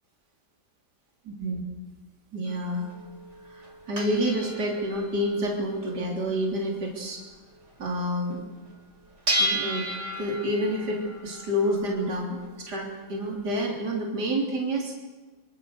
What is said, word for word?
Yeah, I really respect you know teams that move together, even if it's um like uh, even if it slows them down. Start you know there you know the main thing is